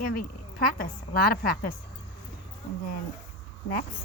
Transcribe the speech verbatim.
Gonna be practice, a lot of practice. And then next.